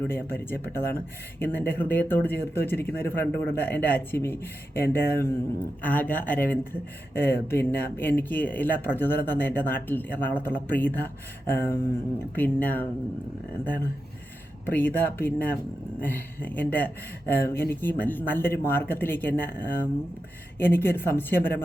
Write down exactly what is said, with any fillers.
ഇവിടെ ഞാൻ പരിചയപ്പെട്ടതാണ്. ഇന്ന് എൻ്റെ ഹൃദയത്തോട് ചേർത്ത് വെച്ചിരിക്കുന്ന ഒരു ഫ്രണ്ട് കൂടെ ഉണ്ട്, എൻ്റെ അച്ചിമി, എൻ്റെ ആഗ അരവിന്ദ്, പിന്നെ എനിക്ക് എല്ലാ പ്രചോദനം തന്ന എൻ്റെ നാട്ടിൽ എറണാകുളത്തുള്ള പ്രീത, പിന്നെ എന്താണ് പ്രീത, പിന്നെ എൻ്റെ എനിക്ക് നല്ലൊരു മാർഗത്തിലേക്ക് എന്നെ എനിക്കൊരു സംശയപരമായ